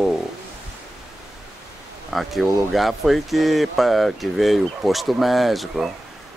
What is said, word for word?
Aqui o lugar foi que, pra, que veio o posto médico.